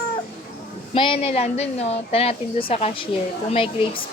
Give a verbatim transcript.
Maya na lang dun, no? Tanong natin doon sa cashier kung may grapes